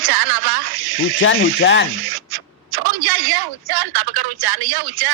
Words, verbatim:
Hujan apa? Hujan, hujan. Oh iya, iya hujan, tak pakai hujan, iya hujan.